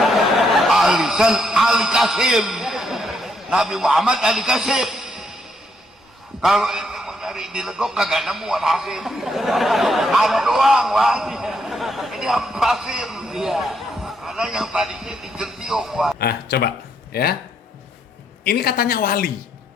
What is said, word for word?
alisan Ali Kasim. Nabi Muhammad Ali Kasim. Kalau itu mau nyari di Legok kagak nemu Al Hasim. Ada doang, Wan. Ini Al Hasim. Iya. Ada yang tadinya di Jertiok, Wan. Ah, coba ya. Ini katanya wali.